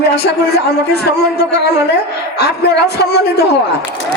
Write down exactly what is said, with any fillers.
আমি আশা করি যে আমাকে সম্মানিত করা মানে আপনারাও সম্মানিত হওয়া।